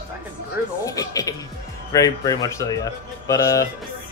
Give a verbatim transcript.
Fucking brutal. very, very much so, yeah. But uh,